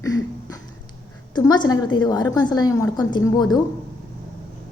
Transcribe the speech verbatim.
ತುಂಬ ಚೆನ್ನಾಗಿರುತ್ತೆ. ಇದು ವಾರಕ್ಕೊಂದ್ಸಲ ನೀವು ಮಾಡ್ಕೊಂಡು ತಿನ್ಬೋದು.